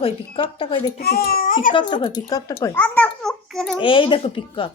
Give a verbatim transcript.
কই পিককটা কই দেখতে পিককটা কই পিককটা কই এই দেখো পিকক